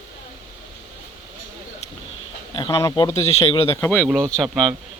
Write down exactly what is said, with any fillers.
এখন আমরা পরবর্তী যে শাড়িগুলো দেখাবো এগুলো হচ্ছে আপনার